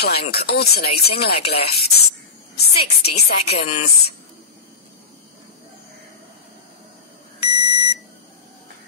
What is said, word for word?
Plank alternating leg lifts. sixty seconds.